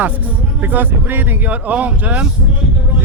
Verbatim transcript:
Because you're breathing your own germs.